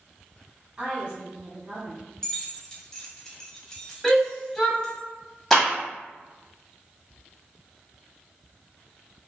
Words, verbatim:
I was thinking of the government.